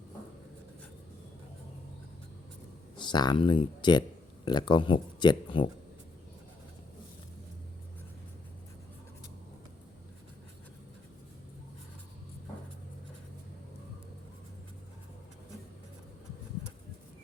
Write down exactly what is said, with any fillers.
สามหนึ่งเจ็ดแล้วก็หกเจ็ดหก